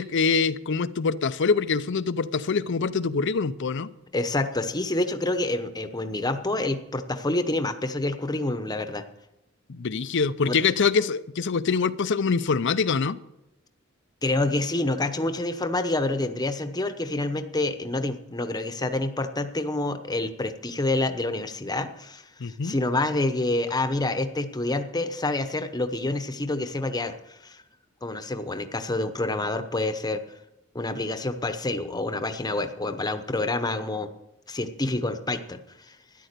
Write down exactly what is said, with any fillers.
eh, cómo es tu portafolio, porque al fondo tu portafolio es como parte de tu currículum, ¿no? Exacto, sí, sí, de hecho creo que en, en, en mi campo el portafolio tiene más peso que el currículum, la verdad. Brígido, ¿por qué he cachado que, es, que esa cuestión igual pasa como en informática, o no? Creo que sí, no cacho mucho de informática, pero tendría sentido porque finalmente no, te, no creo que sea tan importante como el prestigio de la, de la universidad, uh-huh. sino más de que, ah, mira, este estudiante sabe hacer lo que yo necesito que sepa que haga. Como no sé, pues en el caso de un programador puede ser una aplicación para el celu o una página web o para un programa como científico en Python.